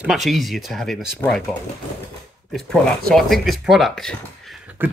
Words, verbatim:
It's much easier to have it in a spray bottle. This product, so I think this product